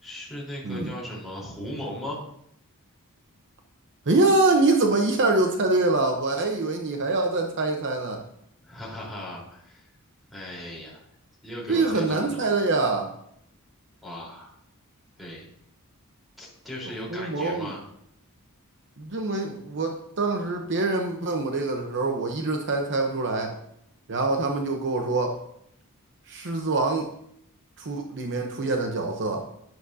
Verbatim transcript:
是那个叫什么狐獴吗？哎呀，你怎么一下就猜对了？我还以为你还要再猜一猜呢。哈哈哈，哎呀，又给我这个很猜中了。难猜的呀。哇，对，就是有感觉狐獴，嘛。因为我当时别人问我这个的时候，我一直猜猜不出来，然后他们就跟我说，《狮子王》出里面出现的角色。